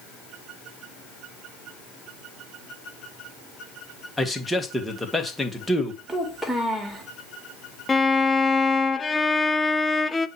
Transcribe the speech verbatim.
I suggested that the best thing to do... Pupa.